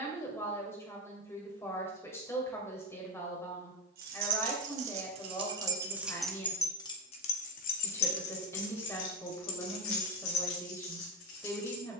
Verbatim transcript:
Remember that while I was traveling through the forests which still cover the state of Alabama, I arrived one day at the log house of a pioneer. Picture it with this indispensable preliminary to civilization. They would even have